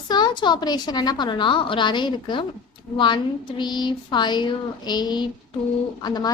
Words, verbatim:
search operation என்ன பண்ணோன்னா ஒரு அரே இருக்குது one three five eight two அந்த மாதிரி